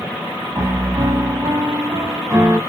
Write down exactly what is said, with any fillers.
(no speech)